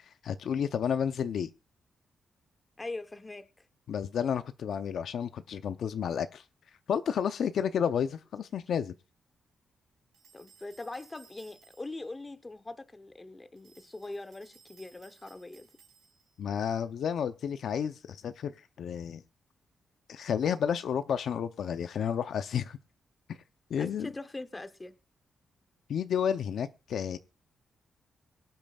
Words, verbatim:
هتقولي طب انا بنزل ليه؟ ايوه فهماك. بس ده اللي انا كنت بعمله عشان أنا ما كنتش بنتظم على الاكل. فقلت خلاص هي كده كده بايظه، خلاص مش نازل. طب طب عايز، طب يعني قولي قولي طموحاتك ال... ال... ال- الصغيره، بلاش الكبيره، بلاش عربيه دي. ما زي ما قلت لك عايز اسافر. آه، خليها بلاش اوروبا عشان اوروبا غاليه، خلينا نروح اسيا. اسيا؟ تروح فين في اسيا؟ في دول هناك آه،